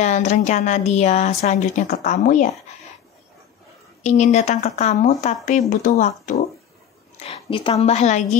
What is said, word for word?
dan rencana dia selanjutnya ke kamu ya ingin datang ke kamu tapi butuh waktu, ditambah lagi